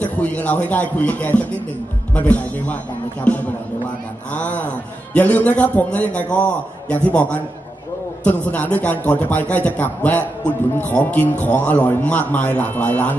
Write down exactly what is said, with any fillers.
จะคุยกับเราให้ได้คุยกับแกสักนิดหนึ่งไม่เป็นไรไม่ว่ากันนะครับไม่เป็นไรไม่ว่ากันอ่าอย่าลืมนะครับผมนะยังไงก็อย่างที่บอกกันสนุกสนานด้วยกันก่อนจะไปใกล้จะกลับแวะอุดหนุนของกินของอร่อยมากมายหลากหลายร้าน